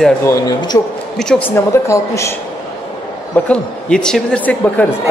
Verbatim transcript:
yerde oynuyor. Birçok birçok sinemada kalkmış. Bakalım. Yetişebilirsek bakarız.